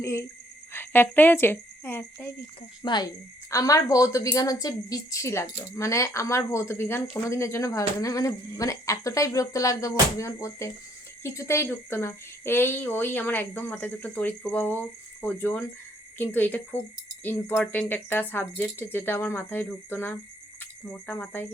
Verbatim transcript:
একটাই আছে, একটাই বিজ্ঞান। ভাই আমার ভৌত বিজ্ঞান হচ্ছে বিচ্ছি লাগতো, মানে আমার ভৌত বিজ্ঞান কোনো দিনের জন্য ভালো লাগে না, মানে মানে এতটাই বিরক্ত লাগতো ভৌত বিজ্ঞান পড়তে, কিছুতেই ঢুকতো না। এই ওই আমার একদম মাথায় দুটো তড়িৎ প্রবাহ, ওজন, কিন্তু এটা খুব ইম্পর্টেন্ট একটা সাবজেক্ট যেটা আমার মাথায় ঢুকতো না, মোটা মাথায়